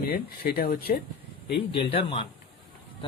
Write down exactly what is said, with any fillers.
সেটা হচ্ছে এই ডেল্টার মান।